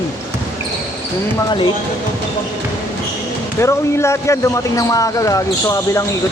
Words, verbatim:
Yung mga late. Pero kung yung lahat yan dumating ng maaga, gagi, so kabilang ikot